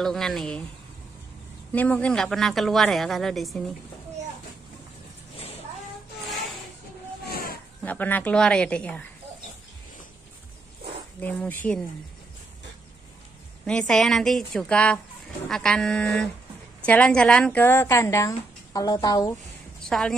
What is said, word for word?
Kalungan nih. Ini mungkin nggak pernah keluar ya kalau di sini. Nggak pernah keluar ya Dek ya. Limusin. Ini saya nanti juga akan jalan-jalan ke kandang kalau tahu. Soalnya